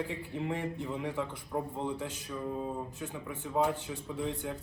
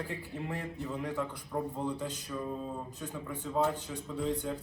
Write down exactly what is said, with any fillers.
Так як і ми, і вони також пробували те, що щось напрацювати, щось подивитися, як